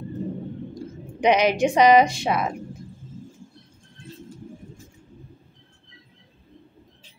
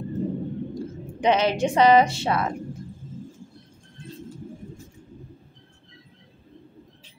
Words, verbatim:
The edges are sharp.